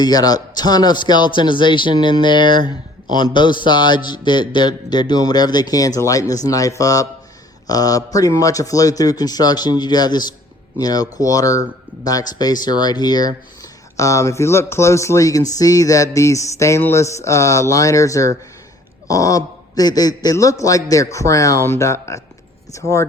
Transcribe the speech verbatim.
You got a ton of skeletonization in there on both sides. They're, they're, they're doing whatever they can to lighten this knife up. Uh, pretty much a flow-through construction. You do have this, you know, quarter back spacer right here. Um, if you look closely, you can see that these stainless uh, liners are, uh, they, they, they look like they're crowned. Uh, it's hard